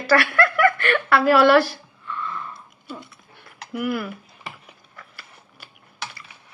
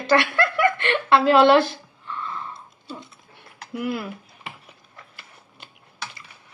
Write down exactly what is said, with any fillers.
একটা আমি অলস হুম